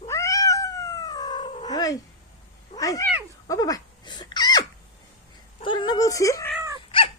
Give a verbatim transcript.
ওই I O বাবা তোর না বলছি